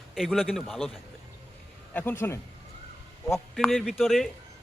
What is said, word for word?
এগুলো কিন্তু ভালো থাকবে। এখন শোনেন, অকটেনের ভিতরে